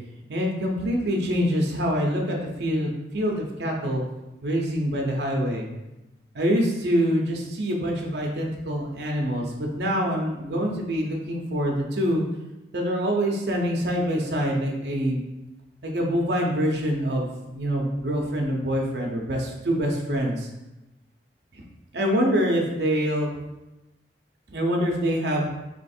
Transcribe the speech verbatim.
and completely changes how I look at the field, field of cattle grazing by the highway. I used to just see a bunch of identical animals, but now I'm going to be looking for the two that are always standing side by side like a like a bovine version of, you know, girlfriend and boyfriend or best two best friends. I wonder if they'll I wonder if they have